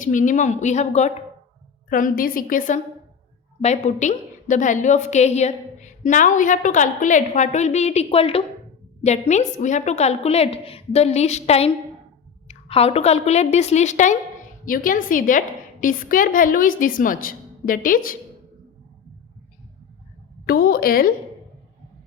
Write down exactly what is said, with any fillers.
minimum we have got from this equation by putting the value of k here. Now we have to calculate what will be it equal to. That means we have to calculate the least time. How to calculate this least time? You can see that t square value is this much, that is two L